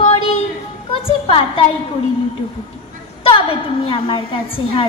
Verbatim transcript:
করি কচি পাতাই করি লুটোপুটি, তবে তুমি আমার কাছে হার